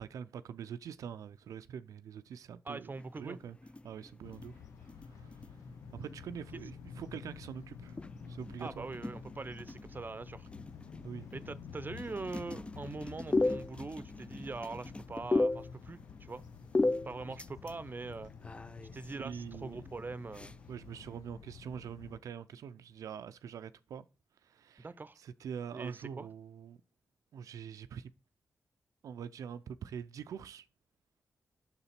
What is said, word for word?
Enfin, quand même pas comme les autistes, hein, avec tout le respect, mais les autistes c'est un peu. Ah, ils font beaucoup de bruit quand même. Ah oui, c'est bruyant de ouf. Après, tu connais, il faut, il faut quelqu'un qui s'en occupe. C'est obligatoire. Ah bah oui, oui, on peut pas les laisser comme ça dans la nature. Oui. Et t'as déjà eu euh, un moment dans ton boulot où tu t'es dit, alors là je peux pas, enfin je peux plus, tu vois? Pas vraiment je peux pas, mais euh, ah, je t'ai dit là c'est trop gros problème. Euh... Ouais, je me suis remis en question, j'ai remis ma carrière en question, je me suis dit, ah, est-ce que j'arrête ou pas? D'accord. C'était euh, un jour quoi où, où j'ai pris, on va dire, à peu près dix courses.